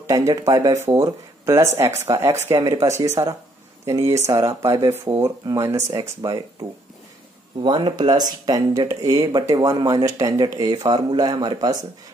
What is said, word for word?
tangent pi by four plus x का, x क्या है मेरे पास ये सारा, यानी ये सारा pi by four minus x by two, one plus tangent ए बटे वन माइनस टेंजेंट ए, फार्मूला है हमारे पास